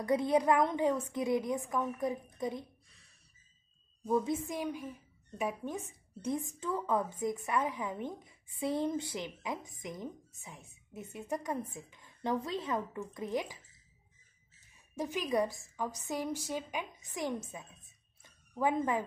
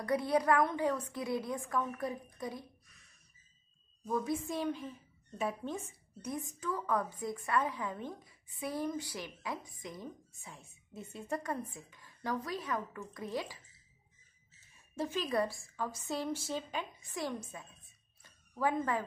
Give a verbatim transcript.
अगर ये राउंड है उसकी रेडियस काउंट कर करी वो भी सेम है. That means these two objects are having same shape and same size. This is the concept. Now we have to create the figures of same shape and same size one by one.